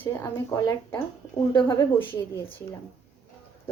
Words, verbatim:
আমি কলারটা উল্টোভাবে বসিয়ে দিয়েছিলাম।